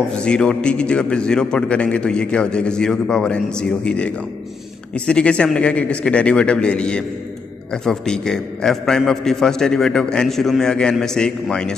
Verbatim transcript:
Of zero, T की जगह पे ज़ीरो पुट करेंगे तो ये क्या हो जाएगा, ज़ीरो की पावर एन ज़ीरो ही देगा। इसी तरीके से हमने क्या कि इसके डेरिवेटिव ले लिए एफ ऑफ टी के, F prime of T first derivative N शुरू में आ गया, एन में से एक माइनस